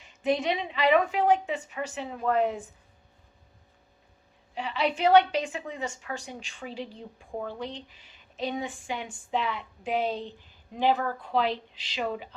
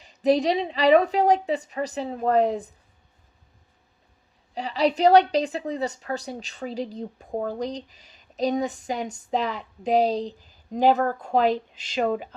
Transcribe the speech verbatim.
They didn't, I don't feel like this person was, I feel like basically this person treated you poorly in the sense that they never quite showed